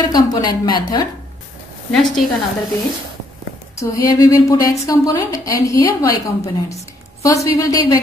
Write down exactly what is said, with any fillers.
component method. Let's take another page. So here we will put x component and here y components. First we will take